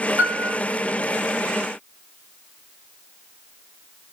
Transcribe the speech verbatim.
(no speech)